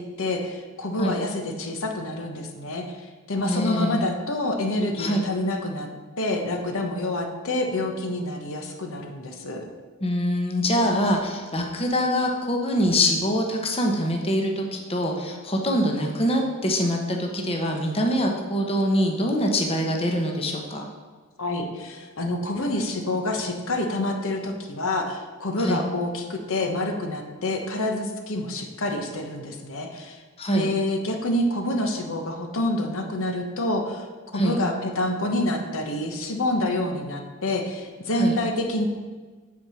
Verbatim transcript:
いて、コブは痩せて小さくなるんですね。で、まあ、そのままだとエネルギーが足りなくなって、ラクダも弱って病気になりやすくなるんです。うーん、じゃあ、ラクダがコブに脂肪をたくさん貯めている時と、ほとんどなくなってしまった時では、見た目や行動にどんな違いが出るのでしょうか？はい。あの、コブに脂肪がしっかり溜まっているときは、コブはい、が大きくて丸くなって、体つきもしっかりしてるんですね。はい、で、逆にコブの脂肪がほとんどなくなると、コはい、ブがぺたんこになったり、しぼんだようになって、全はい。体的に